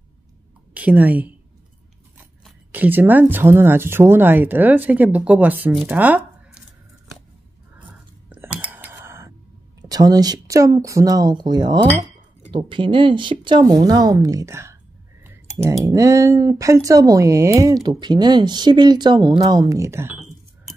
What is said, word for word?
긴 아이. 길지만 저는 아주 좋은 아이들 세 개 묶어봤습니다. 저는 십 점 구 나오고요. 높이는 십 점 오 나옵니다. 이 아이는 팔 점 오에 높이는 십일 점 오 나옵니다.